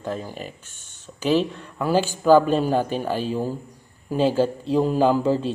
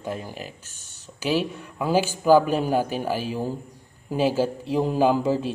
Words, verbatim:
tayong x. Okay? Ang next problem natin ay yung negative, yung number dito